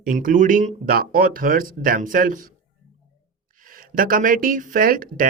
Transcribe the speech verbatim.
including the authors themselves. The committee felt that